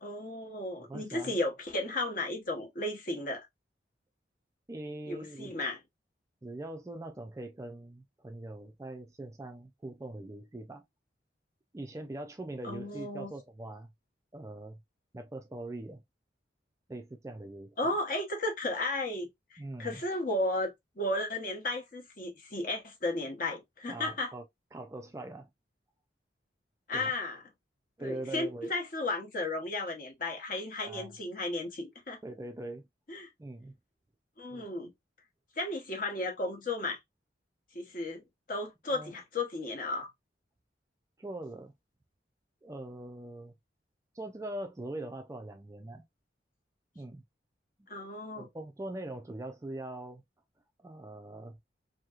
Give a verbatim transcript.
哦，你自己我喜欢有偏好哪一种类型的游戏诶，吗？只要是那种可以跟朋友在线上互动的游戏吧。以前比较出名的游戏叫哦，做什么啊？呃，MapleStory 啊，类似这样的游戏。哦，哎，这个可爱。可嗯，是我我的年代是 C C S 的年代，啊，Counter Counter Strike 啊，对吗？啊，对，对对对，现我也在是王者荣耀的年代，还还年啊，轻，还年轻。对对对，嗯嗯，嗯，这样你喜欢你的工作嘛？其实都做几呃，做几年了哦。做了呃，做这个职位的话做了两年了。嗯，我哦，工作内容主要是要呃